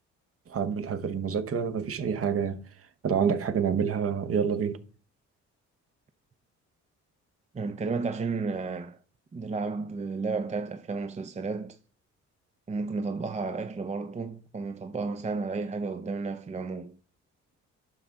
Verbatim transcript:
هعملها غير المذاكرة؟ مفيش أي حاجة يعني. لو عندك حاجة نعملها يلا بينا. أنا بكلمك عشان آه، نلعب اللعبة بتاعت أفلام ومسلسلات، وممكن نطبقها على الأكل برضه، أو نطبقها مثلا على أي حاجة قدامنا في العموم.